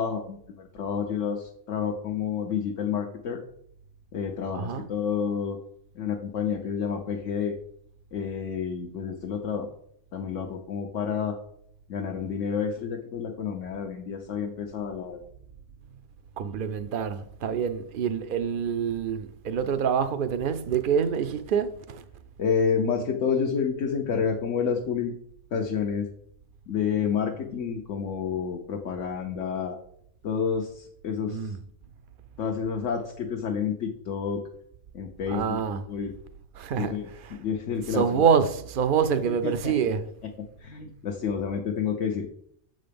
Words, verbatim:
El primer trabajo yo trabajo como digital marketer. Eh, trabajo más que Ajá. todo en una compañía que se llama P G D. Eh, y pues este lo trabajo. También lo hago como para ganar un dinero extra, ya que pues, la economía de hoy en día está bien pesada, la verdad. Complementar, está bien. ¿Y el, el, el otro trabajo que tenés, de qué es, me dijiste? Eh, más que todo yo soy el que se encarga como de las publicaciones de marketing, como propaganda, todos Mm. esos, todas esas ads que te salen en TikTok, en Facebook. Ah, Pues, yo soy, yo soy el que las sos vos, sos vos el que me persigue. lastimosamente tengo que decir.